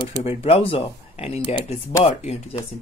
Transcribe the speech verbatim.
your favorite browser and in the address bar you need to just